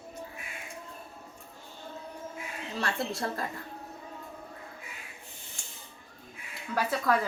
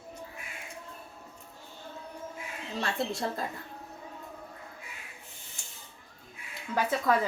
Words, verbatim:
মাছে বিশাল কাটা, বাচ্চা খাওয়া যাবে।